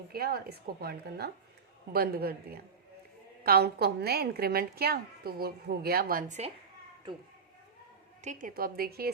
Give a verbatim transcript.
किया और इसको पॉइंट करना बंद कर दिया। काउंट को हमने इंक्रीमेंट किया तो वो हो गया वन से टू। ठीक है, तो अब देखिए